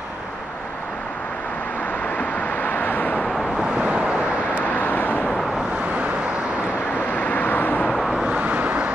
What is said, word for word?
(no speech)